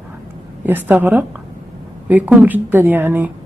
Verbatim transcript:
يستغرق ويكون جدا يعني